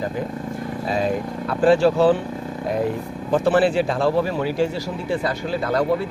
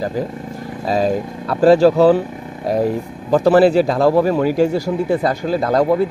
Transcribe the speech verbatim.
যাবে। আপনারা যখন এই বর্তমানে যে ঢালাওভাবে মনিটাইজেশন দিতেছে, আসলে ঢালাওভাবে